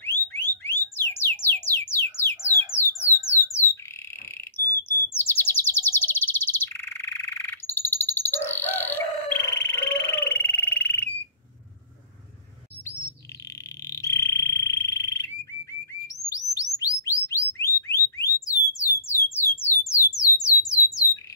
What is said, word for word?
(no speech)